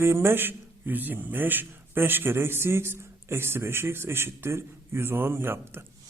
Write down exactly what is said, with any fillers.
yirmi beş, yüz yirmi beş, beş kere eksi x, eksi beş x eşittir yüz on yaptı.